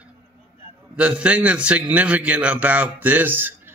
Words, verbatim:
the thing that's significant about this